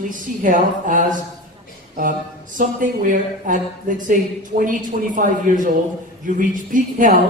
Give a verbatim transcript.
We see health as uh, something where at, let's say, twenty, twenty-five years old, you reach peak health.